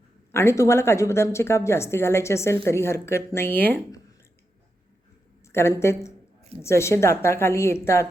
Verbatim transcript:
आणि तुम्हाला काजू बदामचे काप जास्ती घालायचे असेल तरी हरकत नाही आहे, कारण ते जसे दाताखाली येतात